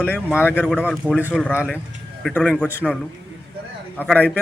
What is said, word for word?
మా దగ్గర కూడా వాళ్ళు పోలీసు వాళ్ళు రాలే, పెట్రోలింగ్కి వచ్చిన వాళ్ళు అక్కడ అయిపోయి